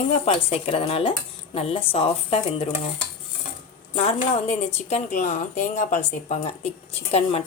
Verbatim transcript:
தேங்காய் பால் சேர்க்கறதுனால நல்லா சாஃப்டாக வெந்துருங்க. நார்மலாக வந்து இந்த சிக்கனுக்கெலாம் தேங்காய் பால் சேர்ப்பாங்க, சிக்கன் மட்டன்